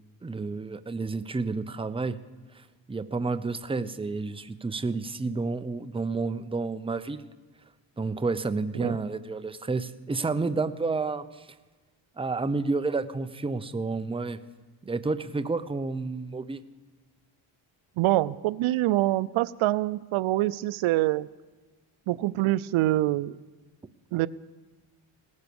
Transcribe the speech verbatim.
le, les études et le travail, il y a pas mal de stress et je suis tout seul ici dans, ou- dans mon, dans ma ville. Donc ouais, ça m'aide bien Ouais. à réduire le stress et ça m'aide un peu à, à améliorer la confiance en moi-même. Et toi, tu fais quoi comme hobby? Bon, hobby, mon passe-temps favori ici, c'est beaucoup plus euh, les